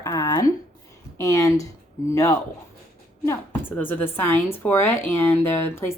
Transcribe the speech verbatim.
on and no. No. So those are the signs for it and the place